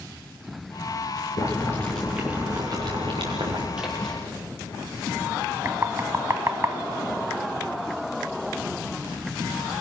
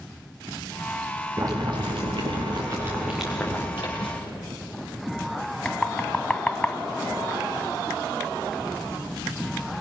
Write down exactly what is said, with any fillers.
(no speech)